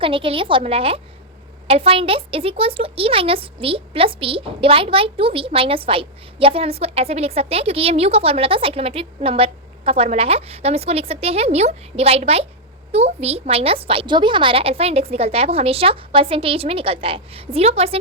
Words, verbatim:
करने के लिए फॉर्मूला है alpha index is equals to E minus we plus P divide by two we minus five, या फिर हम इसको ऐसे भी लिख सकते हैं क्योंकि ये म्यू का फॉर्मूला था, साइक्लोमेट्रिक नंबर का फॉर्मूला है, तो हम इसको लिख सकते हैं mu divide by two we minus five. जो भी हमारा अल्फा इंडेक्स निकलता है वो हमेशा परसेंटेज में निकलता है। Zero percent